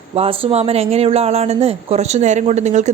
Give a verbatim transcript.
വാസുമാമൻ എങ്ങനെയുള്ള ആളാണെന്ന് കുറച്ചു നേരം കൊണ്ട് നിങ്ങൾക്ക്